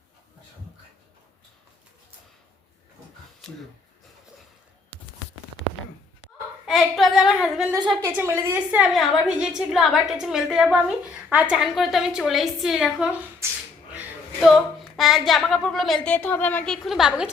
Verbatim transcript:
একটু আগে আমার হাজব্যান্ডও সব কেচে মেলে দিয়ে এসছে, আমি আবার ভিজিয়েছি এগুলো, আবার কেচে মেলতে যাবো আমি। আর চান করে তো আমি চলে এসেছি দেখো। তো জামা কাপড়গুলো মেলতে যেতে হবে আমাকে এক্ষুনি, বাবুকে